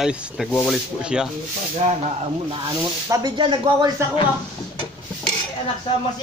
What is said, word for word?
Guys, nagwawalis po siya. Tabi dyan, nagwawalis ako ah. Anak sa mas